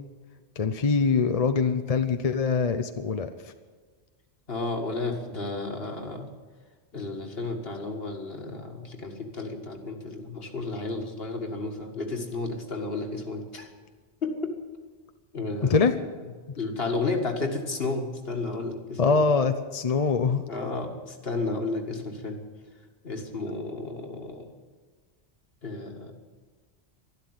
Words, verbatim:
كان في راجل تلجي كده اسمه اولاف. اه ولاف ده، آه، الفيلم بتاع اللي هو ال- اللي كان فيه التلج بتاع البنت المشهور، العيلة الصغيرة بيغنوا فيها ليت سنو ده. استنى اقول لك اسمه قلت ايه. له بتاع الأغنية بتاعت ليت سنو، استنى اقول لك اسمه ايه. اه سنو. اه استنى اقول لك اسم الفيلم. اسمه آه